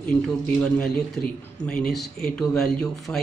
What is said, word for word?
into b one value three minus a two value five